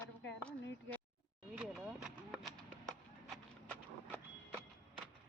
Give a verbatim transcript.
మిరపకాయలు నీట్గా వీడియోలో